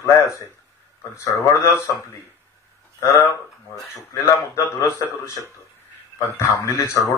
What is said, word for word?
चुकलाय असेल पण चळवळ जर संपली तर चुकलेला मुद्दा दुरुस्त करू शकतो पण थांबलेली चळवळ